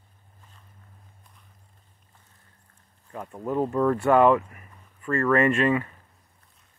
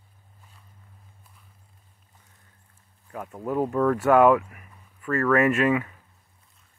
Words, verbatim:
Got the little birds out, free ranging.